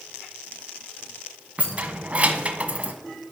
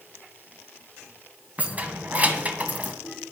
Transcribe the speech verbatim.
(no speech)